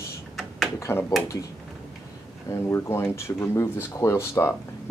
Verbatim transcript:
They're kind of bolty. And we're going to remove this coil stop.